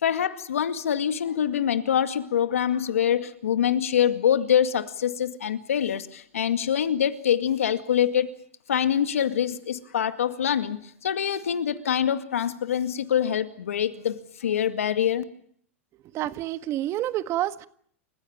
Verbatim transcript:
Perhaps one solution could be mentorship programs where women share both their successes and failures and showing that taking calculated financial risk is part of learning. So, do you think that kind of transparency could help break the fear barrier? Definitely, you know, because